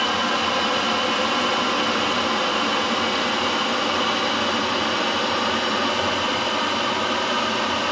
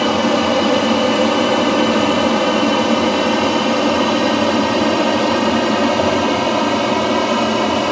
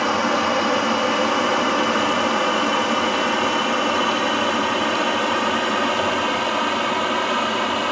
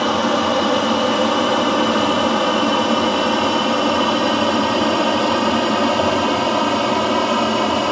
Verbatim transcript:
(no speech)